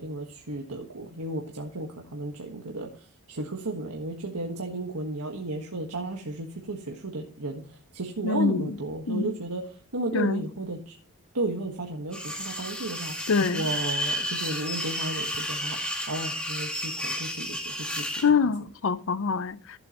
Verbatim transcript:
因为去德国，因为我比较认可他们整个的学术氛围，因为这边在英国你要一年说的扎扎实实去做学术的人其实没有那么多，所以我就觉得那么对我以后的对我以后的发展没有什么太大帮助的话，对我就是我宁愿多花一点时间好好老老实实去巩固自己的学术基础。嗯，好好好哎。